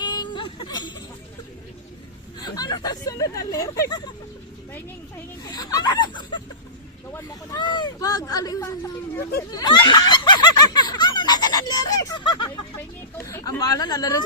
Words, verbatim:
Ano na sunod na lyrics? Paining, paining, paining. Ano na? Gawan mo ko na. Pag aliw sa sunod. Ano na sunod lyrics? Paining, okay. Ang maala na lyrics.